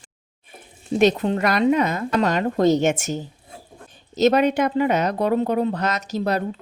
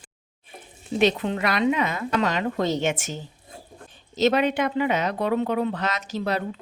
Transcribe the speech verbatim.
দেখুন রান্না আমার হয়ে গেছে। এবার এটা আপনারা গরম গরম ভাত কিংবা রুটি